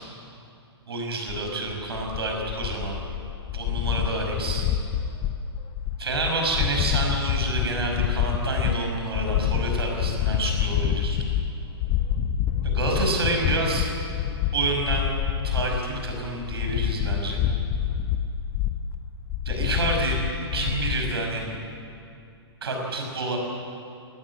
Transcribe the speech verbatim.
oyuncuları atıyorum. Kanatta Aykut Kocaman. on numarada Alex. Fenerbahçe'nin efsane oyuncuları genelde kanattan ya da on numaradan, forvet arkasından çıkıyor olabilir. Galatasaray'ın biraz o yönden tarihli bir takım diyebiliriz bence. Ya Icardi kim bilir de hani kat futbola